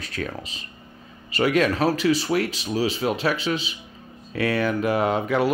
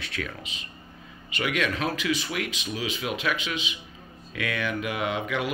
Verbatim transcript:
channels. So again, Home two Suites, Lewisville, Texas, and uh, I've got a